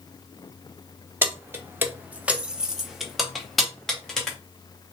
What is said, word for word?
(no speech)